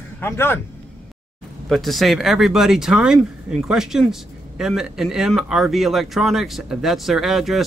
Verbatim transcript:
I'm done. But to save everybody time and questions, M and M R V Electronics, that's their address.